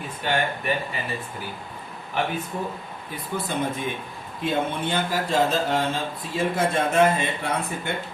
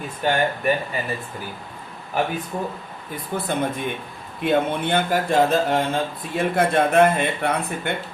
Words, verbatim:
इसका है then N H three. अब इसको इसको समझिए कि अमोनिया का ज़्यादा सी एल का ज़्यादा है ट्रांस इफेक्ट